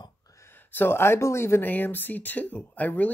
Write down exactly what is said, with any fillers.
So I believe in A M C too. I really